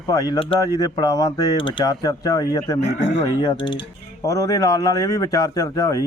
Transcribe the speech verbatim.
ਭਾਈ ਲੱਧਾ ਜੀ ਦੇ ਪੜਾਵਾਂ ਤੇ ਵਿਚਾਰ ਚਰਚਾ ਹੋਈ ਅਤੇ ਮੀਟਿੰਗ ਹੋਈ ਅਤੇ ਔਰ ਉਹਦੇ ਨਾਲ ਨਾਲ ਇਹ ਵੀ ਵਿਚਾਰ ਚਰਚਾ ਹੋਈ